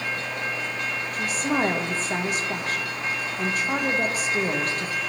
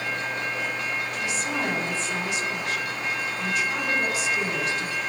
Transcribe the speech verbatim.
He smiled with satisfaction and trotted upstairs to